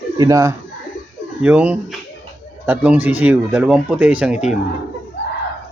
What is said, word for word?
ina yung tatlong sisiw, dalawang puti, isang itim.